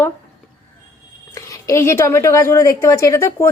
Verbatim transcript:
এই যে টমেটো গাছগুলো দেখতে পাচ্ছি, এটা তো